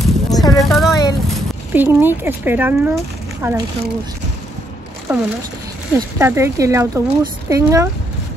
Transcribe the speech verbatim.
Sobre todo el picnic esperando al autobús. Vámonos. Espérate que el autobús tenga